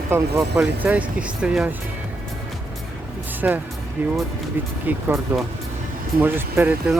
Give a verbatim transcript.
Там два поліцейських стоять. І все. І от тобі такий кордон. Можеш перетинати.